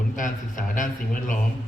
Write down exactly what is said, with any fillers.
ผลการศึกษาด้านสิ่งแวดล้อม